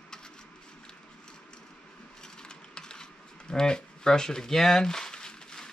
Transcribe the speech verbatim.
All right, brush it again.